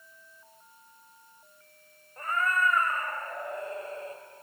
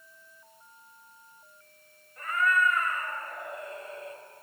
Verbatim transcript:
(no speech)